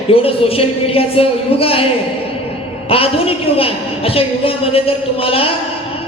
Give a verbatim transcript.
एवढं सोशल मीडियाचं युग आहे, आधुनिक युग आहे. अशा युगामध्ये जर तुम्हाला